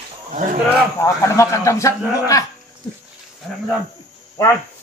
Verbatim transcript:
Ayo, baka ka na makadamsat mo ka. Ano mo doon? Wag!